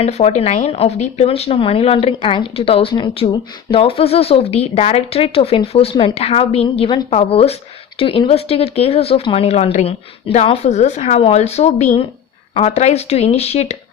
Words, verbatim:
and forty-nine of the Prevention of Money Laundering Act two thousand two, the officers of the Directorate of Enforcement have been given powers to investigate cases of money laundering. The officers have also been authorized to initiate